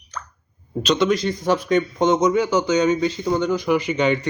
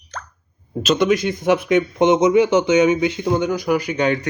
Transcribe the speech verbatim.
যত বেশি subscribe follow করবে ততই আমি বেশি তোমাদের জন্য সরাসরি গাইড